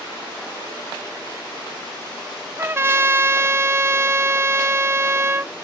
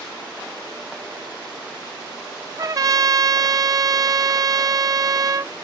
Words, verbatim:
(no speech)